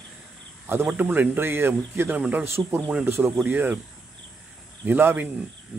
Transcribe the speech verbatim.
அது மட்டுமல்ல, இன்றைய முக்கிய தினம் என்றால் சூப்பர் மூன் என்று சொல்லக்கூடிய நிலாவின்